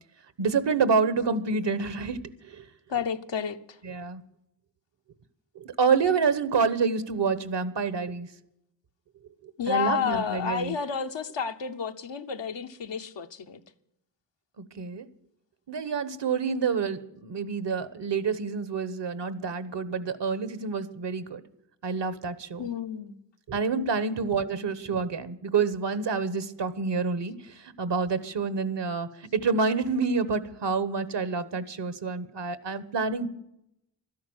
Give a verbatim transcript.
disciplined about it to complete it, right? Correct, correct. Yeah. Earlier, when I was in college, I used to watch Vampire Diaries, and I love Vampire Yeah, I Diaries. had also started watching it, but I didn't finish watching it. Okay. The yeah, the story in the well, maybe the later seasons was uh, not that good, but the early season was very good. I loved that show. Hmm. And even planning to watch the show, show again because once I was just talking here only about that show, and then uh, it reminded me about how much I love that show. So I'm I, I'm planning